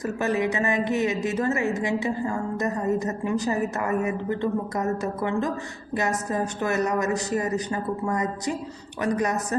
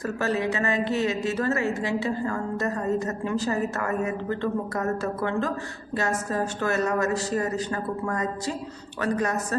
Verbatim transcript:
ಸ್ವಲ್ಪ ಲೇಟನಾಗಿ ಎದ್ದಿದ್ದು, ಅಂದರೆ ಐದು ಗಂಟೆ ಒಂದು ಐದು ಹತ್ತು ನಿಮಿಷ ಆಗಿತ್ತು. ಅವಾಗ ಎದ್ಬಿಟ್ಟು ಮುಖ ಅದು ತಗೊಂಡು ಗ್ಯಾಸ್ ಸ್ಟವ್ ಎಲ್ಲ ಒರೆಸಿ ಅರಿಶಿನ ಕುಂಕುಮ ಹಚ್ಚಿ ಒಂದು ಗ್ಲಾಸ್